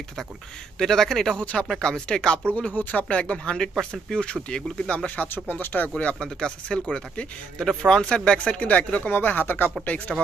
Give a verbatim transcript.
দেখতে থাকুন। তো এটা দেখেন, এটা হচ্ছে আপনার কামিজটা। এই কাপড়গুলো হচ্ছে আপনার একদম হান্ড্রেড পার্সেন্ট পিওর সুতি। এগুলো কিন্তু আমরা সাতশো পঞ্চাশ টাকা করে আপনাদের কাছে সেল করে থাকি। তো এটা ফ্রন্ট সাইড ব্যাক সাইড কিন্তু একই রকম হবে, হাতার কাপড়টা এক্সট্রা